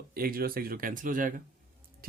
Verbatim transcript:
एक जीरो से एक जीरो कैंसिल हो जाएगा।